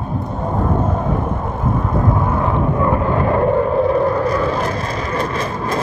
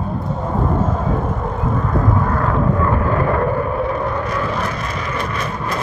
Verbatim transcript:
(no speech)